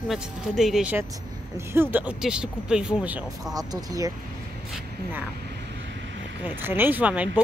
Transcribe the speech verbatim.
met de D D Z en heel de autistencoupé voor mezelf gehad tot hier. Nou, ik weet geen eens waar mijn